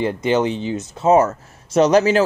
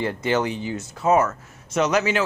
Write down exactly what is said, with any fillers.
a daily used car. So let me know